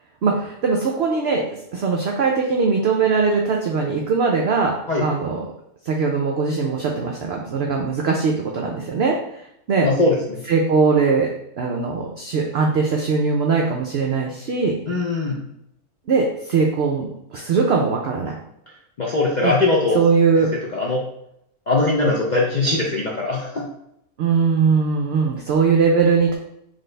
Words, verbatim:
ま、でもそこにね、その社会的に認められる立場に行くまでが、はい。あの、先ほどもご自身もおっしゃってましたが、それが難しいってことなんですよね。ま、で、そうですね。成功で、あの、しゅ安定した収入もないかもしれないし、うん。で、成功するかもわからない。ま、そうですね、秋で、元そういう先生とか、あのあの辺になるとだいぶ厳しいですよ、今から。うーん、うん、そういうレベルに